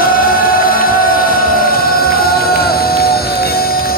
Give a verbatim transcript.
(no speech)